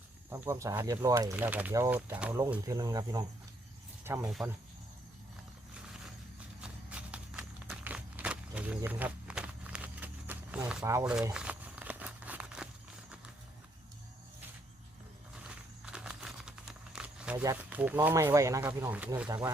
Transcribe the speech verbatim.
ทำความสะอาดเรียบร้อยแล้วก็เดี๋ยวจะเอาลงอีกทีนึงครับพี่น้องช่ำใหม่ก่อนใจเย็นๆครับไม่ฟ้าวเลยประหยัดปลูกน้อไม้ไว้นะครับพี่น้องเนื่องจากว่า